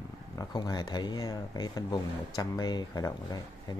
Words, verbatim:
nó không hề thấy cái phân vùng một trăm mê khởi động ở đây.